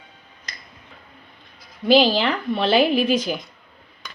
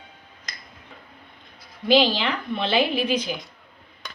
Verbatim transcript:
મેં અહીંયા મલાઈ લીધી છે.